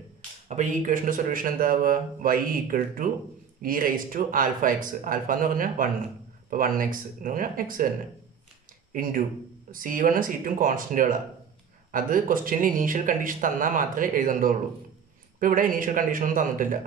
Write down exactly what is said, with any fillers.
അപ്പോൾ ഈ ഇക്വേഷൻ്റെ solution എന്താവുക? Y equal to E raise to alpha X. Alpha എന്ന് പറഞ്ഞാൽ വൺ, അപ്പോൾ വൺ എക്സ് എന്ന് പറഞ്ഞാൽ എക്സ് തന്നെ, ഇൻറ്റു സി വണ്ണും സി ടും കോൺസ്റ്റൻറ്റുകളാണ്. അത് ക്വസ്റ്റ്യനിൽ ഇനീഷ്യൽ കണ്ടീഷൻ തന്നാൽ മാത്രമേ എഴുതേണ്ടതുള്ളൂ. ഇപ്പോൾ ഇവിടെ ഇനീഷ്യൽ കണ്ടീഷനൊന്നും തന്നിട്ടില്ല.